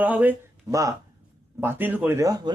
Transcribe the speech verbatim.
হবে বা বাতিল করে দেওয়া